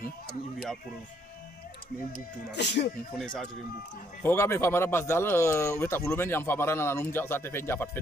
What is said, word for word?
am imbi approve ni buktuna fone sa te buktuna foga me famara bas dal weta fulumen yam famara na num ja sa te fe jafat